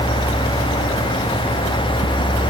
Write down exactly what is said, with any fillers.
(no speech)